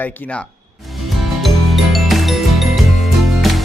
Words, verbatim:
কিনা।